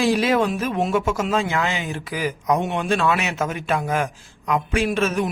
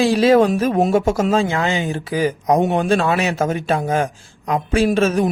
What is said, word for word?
உண்மையிலே வந்து உங்க பக்கம் தான் நியாயம் இருக்கு, அவங்க வந்து நாணயம் தவறிட்டாங்க அப்படின்றது